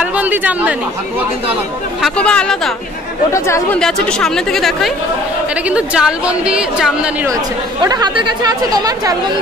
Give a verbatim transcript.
চালবন্দি জামদানি, হাকোবা আলাদা, ওটা জালবন্দি। আচ্ছা একটু সামনে থেকে দেখাই, এটা কিন্তু জালবন্দি জামদানি রয়েছে। ওটা হাতের কাছে আছে তোমার জালবন্দি?